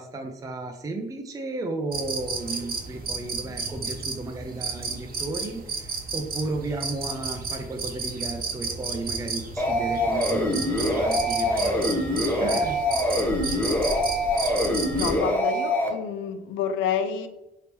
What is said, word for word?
abbastanza semplice o e poi vabbè è compiaciuto magari dai lettori o proviamo a fare qualcosa di diverso e poi magari chiudere con No, guarda, io mm, vorrei